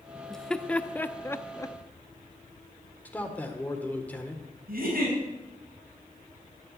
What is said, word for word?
Stop that, roared the lieutenant.